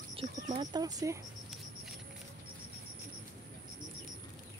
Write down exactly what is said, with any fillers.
Cukup matang sih.